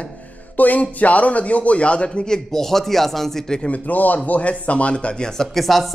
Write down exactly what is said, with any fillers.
तो इन चारों नदियों को याद रखने की एक बहुत ही आसान सी ट्रिक है मित्रों, और वो है समानता। जी हां, सबके साथ